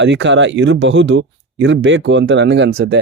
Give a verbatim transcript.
ಅಧಿಕಾರ ಇರಬಹುದು, ಇರಬೇಕು ಅಂತ ನನಗನ್ಸುತ್ತೆ.